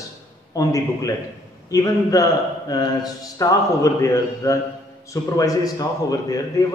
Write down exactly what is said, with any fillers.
on the booklet. Even the uh, staff over there, the supervisory staff over there, they